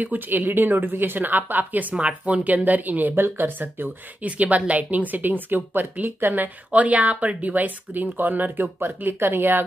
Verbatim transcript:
कुछ LED notification आप आपके स्मार्टफोन के अंदर इनेबल कर सकते हो। इसके बाद लाइटनिंग सेटिंग्स के ऊपर क्लिक करना है और यहाँ पर डिवाइस स्क्रीन कॉर्नर के ऊपर क्लिक करेंगे।